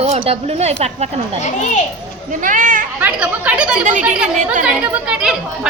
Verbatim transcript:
డబ్బులు అవి పక్క పక్కన ఉండాలి.